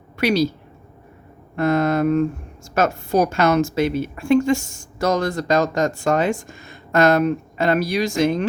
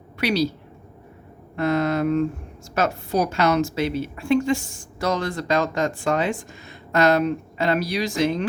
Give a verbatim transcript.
Preemie. Um, it's about four pounds, baby. I think this doll is about that size. Um, and I'm using